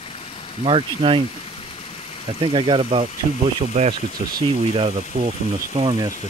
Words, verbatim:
March ninth. I think I got about two bushel baskets of seaweed out of the pool from the storm yesterday.